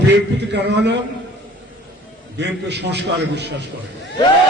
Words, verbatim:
বিএনপিতে কেন হলো? বিএনপি সংস্কারে বিশ্বাস করে।